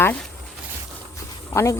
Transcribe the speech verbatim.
আর অনেক